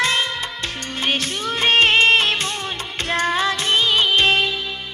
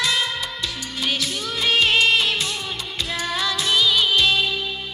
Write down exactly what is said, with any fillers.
সুরে সুরে